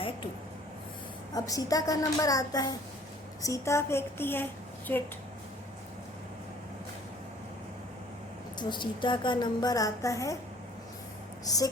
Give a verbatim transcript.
है टू। अब सीता का नंबर आता है, सीता फेंकती है चिट, तो सीता का नंबर आता है सिक्स।